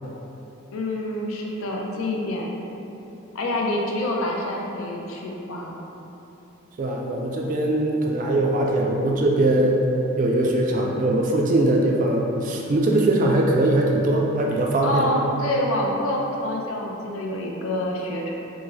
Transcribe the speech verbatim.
嗯，是的，近一点。哎呀，也只有蓝山可以去滑。是吧？我们这边可能还有滑铁卢这边有一个雪场，就我们附近的地方，我们这边雪场还可以，还挺多，还比较方便。哦，对，网购通宵，我记得有一个雪场。